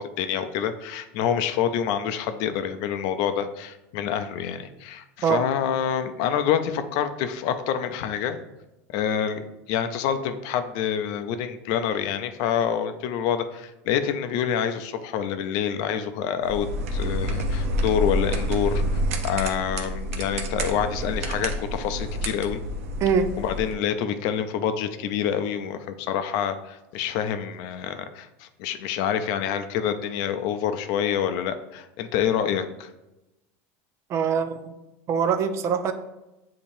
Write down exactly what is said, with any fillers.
الدنيا وكده، إن هو مش فاضي وما عندوش حد يقدر يعمل له الموضوع ده من أهله يعني. اه. فأنا دلوقتي فكرت في أكتر من حاجة. آه، يعني اتصلت بحد ويدنج بلانر يعني، فقلت له الوضع، لقيت ان بيقول لي عايزه الصبح ولا بالليل، عايزه اوت دور ولا اندور. يعني انت وقعد يسالني في حاجات وتفاصيل كتير قوي، امم وبعدين لقيته بيتكلم في بادجت كبيره قوي، فبصراحه مش فاهم. آه، مش مش عارف يعني، هل كده الدنيا اوفر شويه ولا لا؟ انت ايه رايك؟ آه، هو رأيي بصراحة